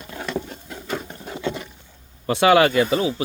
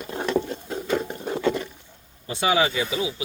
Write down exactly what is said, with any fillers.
மசாலாக்கு ஏற்றலும் உப்பு